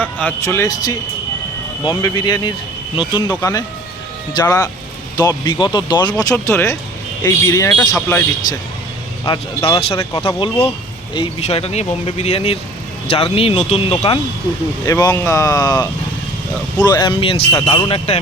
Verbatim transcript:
আজ চলে এসেছি বম্বে বিরিয়ানির নতুন দোকানে, যারা বিগত দশ বছর ধরে এই বিরিয়ানিটা সাপ্লাই দিচ্ছে। আজ দাদার সাথে কথা বলবো এই বিষয়টা নিয়ে, বম্বে বিরিয়ানির জার্নি, নতুন দোকান এবং পুরো অ্যাম্বিয়েন্সটা দারুণ একটা